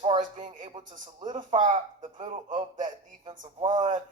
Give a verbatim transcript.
far as being able to solidify the middle of that defensive line